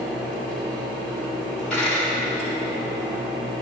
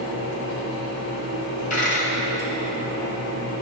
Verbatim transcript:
(no speech)